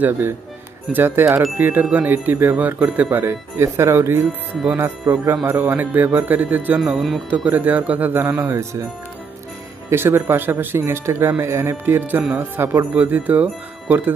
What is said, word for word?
যাবে যাতে আরও ক্রিয়েটরগণ এটি ব্যবহার করতে পারে। এছাড়াও রিলস বোনাস প্রোগ্রাম আরও অনেক ব্যবহারকারীদের জন্য উন্মুক্ত করে দেওয়ার কথা জানানো হয়েছে। এসবের পাশাপাশি ইনস্টাগ্রামে এনএফটি এর জন্য সাপোর্ট বর্ধিত করতে